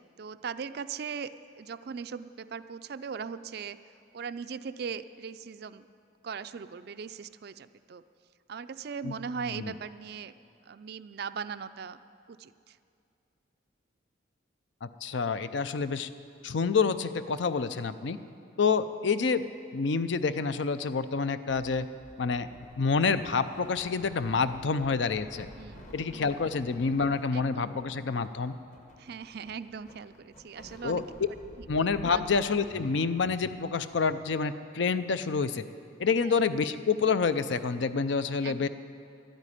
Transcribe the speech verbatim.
তো তাদের কাছে যখন এসব ব্যাপার পৌঁছাবে ওরা হচ্ছে ওরা নিজে থেকে রেসিজম করা শুরু করবে, রেসিস্ট হয়ে যাবে। তো আমার কাছে মনে হয় এই হুম। ব্যাপার নিয়ে আ মিম না বানানোটা উচিত। আচ্ছা, এটা আসলে বেশ সুন্দর হচ্ছে একটা কথা বলেছেন আপনি। তো এই যে মিম যে দেখেন আসলে হচ্ছে বর্তমানে একটা যে মানে মনের ভাব প্রকাশে কিন্তু একটা মাধ্যম হয়ে দাঁড়িয়েছে। এটা কি খেয়াল করেছেন যে মিম বানানো একটা হ্যাঁ, মনের ভাব প্রকাশের একটা মাধ্যম? হ্যাঁ, হ্যাঁ, একদম খেয়াল করেছি। আসলে তো অনেক কিছু এই মনের ভাব যে আসলে যে মিম বানিয়ে যে প্রকাশ করার যে মানে ট্রেন্ড টা শুরু হইছে, এটা কিন্তু হ্যাঁ, অনেক বেশি পপুলার হয়ে গেছে এখন। দেখবেন যে হচ্ছে হলো এক বেশ